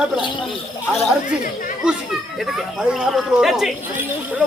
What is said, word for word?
அதை அரைச்சி பூசிக்கு எதுக்கு பழைய ஞாபகத்துல